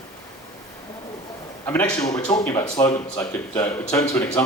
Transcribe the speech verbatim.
I mean, actually, what we're talking about slogans, I could uh, return to an example.